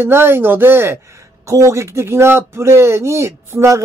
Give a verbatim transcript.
ないので、攻撃的なプレーにつなが